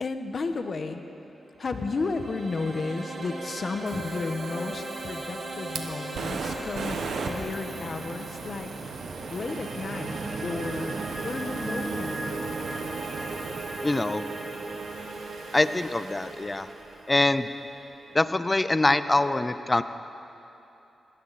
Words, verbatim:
And by the way, have you ever noticed that some of your most productive moments come at weird hours, like late at night or early morning? You know, I think of that, yeah. And definitely a night owl when it comes